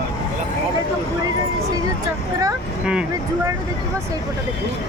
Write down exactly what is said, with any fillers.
ଦେଖ ପୁରୀର ସେଇ ଯୋଉ ଚକ୍ର ଆମେ ଯୁଆଡୁ ଦେଖିବ ସେଇ ପଟ ଦେଖିବ।